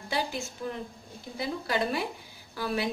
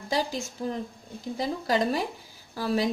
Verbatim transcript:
ಅರ್ಧ tea spoon ಕಿಂತನೂ ಕಡಿಮೆ